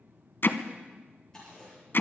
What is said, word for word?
(no speech)